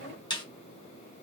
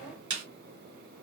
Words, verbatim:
(no speech)